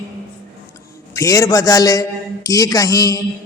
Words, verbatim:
फेर बदल की कहीं